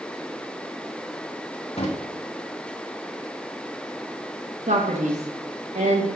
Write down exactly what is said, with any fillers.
Socrates, and